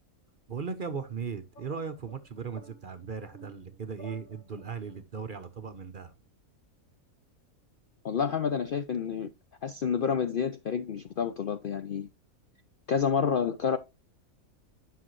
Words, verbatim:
بقول لك يا ابو حميد، ايه رايك في ماتش بيراميدز بتاع امبارح ده اللي كده ايه ادوا الاهلي للدوري على طبق من ده؟ والله يا محمد، انا شايف ان حاسس ان بيراميدز ديت فريق مش بتاع بطولات يعني. كذا مره اتكرر